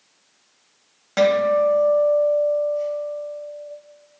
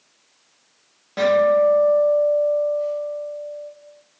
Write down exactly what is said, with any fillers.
(no speech)